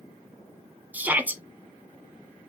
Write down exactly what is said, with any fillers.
Shit!